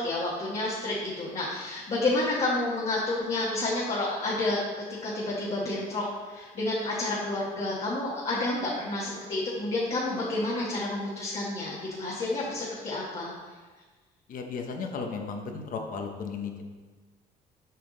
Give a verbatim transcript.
Ya, waktunya strict gitu. Nah, bagaimana kamu mengaturnya? Misalnya kalau ada ketika tiba-tiba bentrok dengan acara keluarga, kamu ada nggak pernah seperti itu? Kemudian kamu bagaimana cara memutuskannya gitu? Hasilnya seperti apa? Ya biasanya kalau memang bentrok walaupun ini